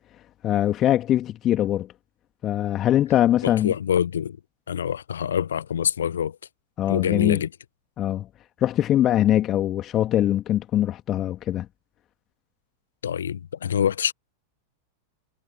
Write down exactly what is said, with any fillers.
آه، وفيها اكتيفيتي كتيرة برضه. فهل انت مثلا؟ مطروح برضو انا رحتها اربع خمس مرات اه وجميله جميل. جدا. اه، رحت فين بقى هناك، او الشواطئ اللي ممكن تكون رحتها او كده؟ طيب انا رحت